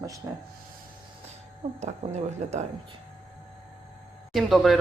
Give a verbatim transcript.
Смачне. Ось так вони виглядають. Всім добрий